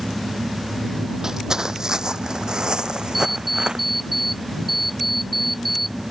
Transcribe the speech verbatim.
(no speech)